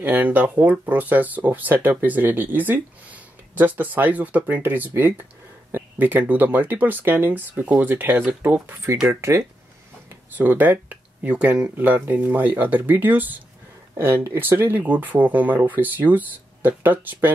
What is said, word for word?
and the whole process of setup is really easy. Just the size of the printer is big. We can do the multiple scannings because it has a top feeder tray, so that you can learn in my other videos, and it's really good for home or office use. The touch pen